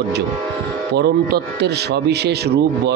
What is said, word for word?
পরম তত্ত্বের সবিশেষ রূপ